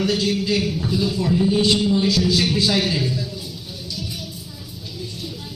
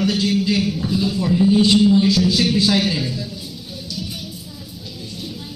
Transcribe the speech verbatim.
the Jing Jing to look for relationship beside name.